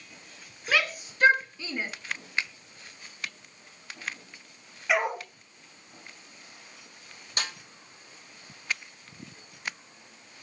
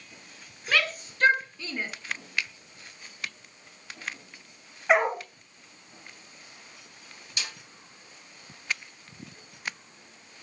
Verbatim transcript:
Mister Penis.